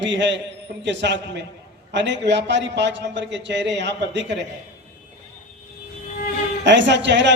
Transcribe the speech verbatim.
भी है उनके साथ में अनेक व्यापारी पांच नंबर के चेहरे यहाँ पर दिख रहे हैं। ऐसा चेहरा